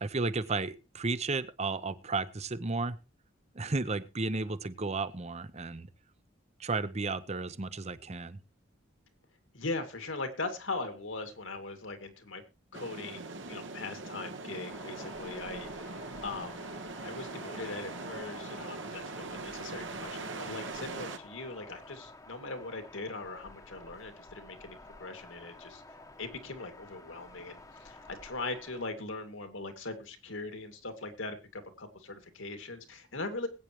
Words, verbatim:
I feel like if I preach it, I'll I'll practice it more. Like being able to go out more and try to be out there as much as I can. Yeah, for sure. Like that's how I was when I was like into my coding, you know, pastime gig. Basically, I um I was demoted at it first, you know, and that's like a necessary promotion. But like similar to you, like I just no matter what I did or how much I learned, I just didn't make any progression in it. Just it became like overwhelming, and I tried to like learn more about like cybersecurity and stuff like that and pick up a couple certifications. And I really